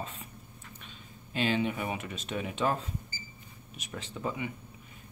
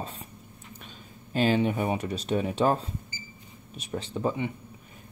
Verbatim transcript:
off. And if I want to just turn it off, just press the button